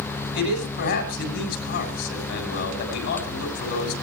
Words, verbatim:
It is perhaps in these cards, said Manuel, that we ought to look for those